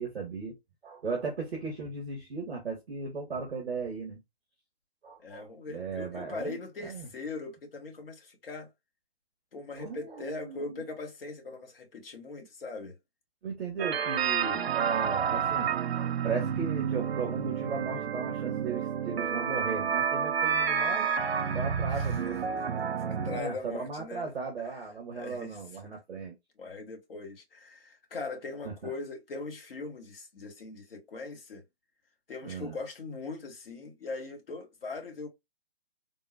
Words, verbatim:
quer saber. Eu até pensei que eles tinham desistido, mas parece que voltaram com a ideia aí, né? É, vamos ver. É, eu, eu parei no terceiro, é. porque também começa a ficar por uma repeteco. Eu pego a paciência quando começa a repetir muito, sabe? Tu entendeu que, assim, parece que de, por algum motivo a morte dá uma chance deles, deles não morrerem, mas tem mais todo mundo morre, só atrasa mesmo. Atrasa é, só dá uma atrasada, né? Ah, não morreu é não, morre na frente. Morre depois. Cara, tem uma coisa, tem uns filmes de, de, assim, de sequência, tem uns que eu gosto muito, assim, e aí eu tô, vários eu